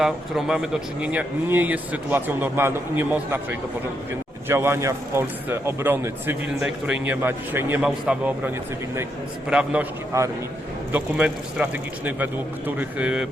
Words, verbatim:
którą mamy do czynienia, nie jest sytuacją normalną i nie można przejść do porządku dziennego. Działania w Polsce obrony cywilnej, której nie ma dzisiaj, nie ma ustawy o obronie cywilnej, sprawności armii, dokumentów strategicznych, według których